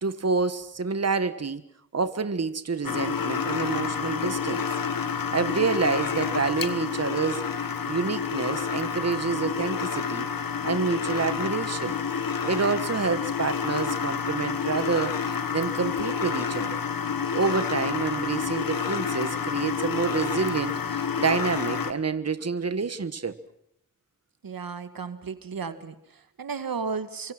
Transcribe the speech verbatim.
to force similarity often leads to resentment and emotional distance. I've realized that valuing each other's uniqueness encourages authenticity and mutual admiration. It also helps partners complement rather than compete with each other. Over time, embracing differences creates a more resilient, dynamic, and enriching relationship. Yeah, I completely agree. And I have also